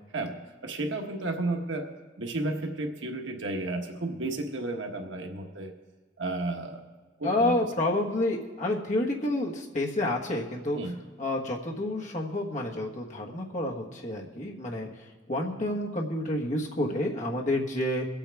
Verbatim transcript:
হ্যাঁ, আর সেটাও কিন্তু এখনো একটা বেশিরভাগ ক্ষেত্রে থিওরিটির জায়গায় আছে। খুব বেসিক লেভেলের ম্যাথ আমরা এই মুহূর্তে আ আ করতে পারতেছি না। প্রবাবলি আমি থিওরিটিক্যাল স্পেস এ আছে কিন্তু হুম, আ যতদূর সম্ভব মানে যতদূর ধারণা করা হচ্ছে আরকি মানে কোয়ান্টাম কম্পিউটার ইউস করে আমাদের যে